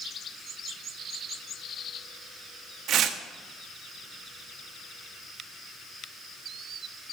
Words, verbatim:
(no speech)